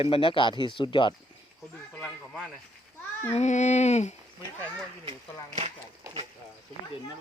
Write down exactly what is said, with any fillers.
เป็นบรรยากาศที่สุดยอดเขาดึงพลังของมันนะไม่ใช่แค่ม่วงอยู่นี่พลังมาจากพวกสวีเดน